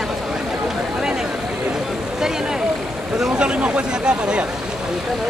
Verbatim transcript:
Serie nueve. Podemos usar los mismos jueces acá para allá.